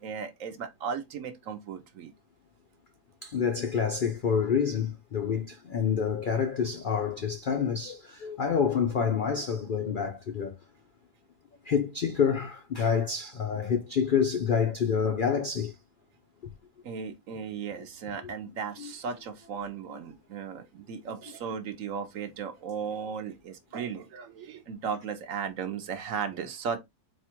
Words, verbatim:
uh, is my ultimate comfort read. That's a classic for a reason. The wit and the characters are just timeless. I often find myself going back to the Hitchhiker guides, uh, Hitchhiker's Guide to the Galaxy. Uh, uh, yes, uh, and that's such a fun one. Uh, the absurdity of it all is brilliant. Douglas Adams had such